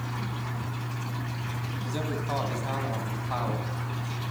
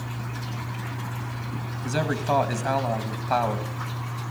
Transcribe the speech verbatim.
His every thought is allied with power.